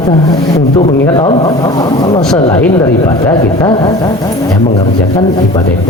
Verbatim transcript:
untuk mengingat Allah, Allah selain daripada kita yang mengerjakan ibadah itu